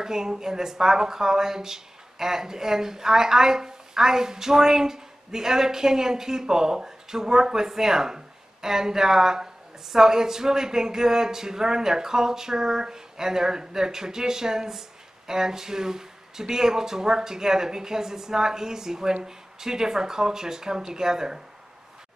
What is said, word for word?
working in this Bible college, and and I I, I joined the other Kenyan people to work with them, and uh, so it's really been good to learn their culture and their their traditions, and to to be able to work together, because it's not easy when two different cultures come together.